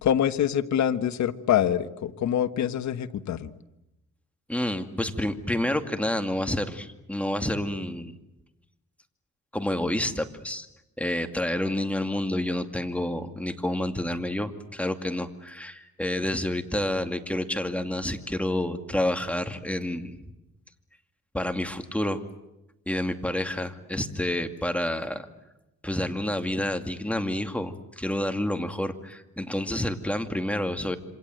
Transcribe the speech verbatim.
¿Cómo es ese plan de ser padre? ¿Cómo, cómo piensas ejecutarlo? Mm, pues prim- primero que nada no va a ser, no va a ser un como egoísta, pues eh, traer un niño al mundo y yo no tengo ni cómo mantenerme yo, claro que no. Eh, desde ahorita le quiero echar ganas y quiero trabajar en para mi futuro y de mi pareja, este, para pues darle una vida digna a mi hijo. Quiero darle lo mejor. Entonces el plan primero es